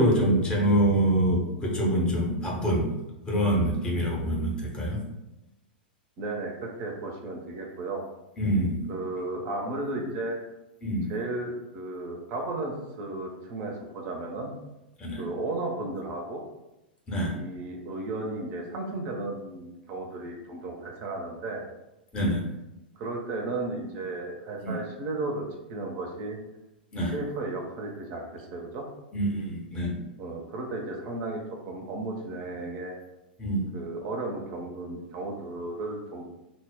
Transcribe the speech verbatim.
좀 재무 그쪽은 좀 바쁜 그런 느낌이라고 보면 될까요? 네네, 그렇게 보시면 되겠고요. 음. 그 아무래도 이제 음. 제일 그 가버넌스 측면에서 보자면은 네네. 그 오너분들하고 네. 이 의견이 이제 상충되는 경우들이 종종 발생하는데 네네. 그럴 때는 이제 회사의 신뢰도를 지키는 것이 네. 씨에프오의 역할이 되지 않겠어요, 그죠? 음, 네. 어, 그럴 때 이제 상당히 조금 업무 진행에 음. 그 어려운 경우, 경우들을 좀